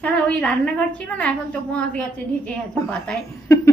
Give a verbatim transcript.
ওই রান্নাঘর ছিল না, এখন তো বাঁশ গাছে ঢেকে আছে পাতায়।